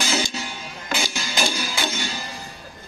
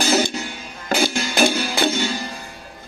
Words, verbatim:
(no speech)